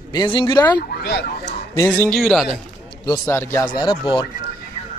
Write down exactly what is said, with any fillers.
Benzinga yuradi? Benzinga yuradi. Do'stlar, gazlari bor.